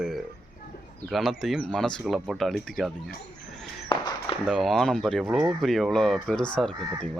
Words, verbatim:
கணத்தையும் மனசுக்குள்ளே போட்டு அழுத்திக்காதீங்க. இந்த வானம் பாரு எவ்வளோ பெரிய எவ்வளோ பெருசாக இருக்குது பார்த்தீங்களா.